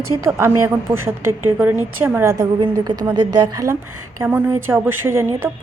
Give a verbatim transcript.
তো আমি এখন প্রসাদটা একটু করে নিচ্ছি। আমার রাধা গোবিন্দকে তোমাদের দেখালাম, কেমন হয়েছে অবশ্যই জানিয়ে। তো